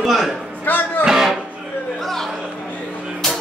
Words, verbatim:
Vai.